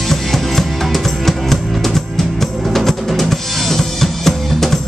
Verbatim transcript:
(no speech)